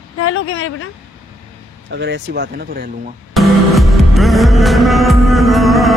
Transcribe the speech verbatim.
रह लोगे मेरे बिना? अगर ऐसी बात है ना तो रह लूंगा।